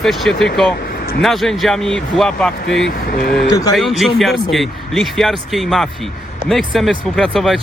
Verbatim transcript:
Jesteście tylko narzędziami w łapach tych, yy, tej lichwiarskiej, lichwiarskiej mafii. My chcemy współpracować